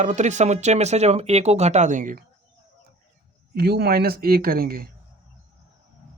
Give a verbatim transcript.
सार्वत्रिक समुच्चय में से जब हम ए को घटा देंगे, यू माइनस ए करेंगे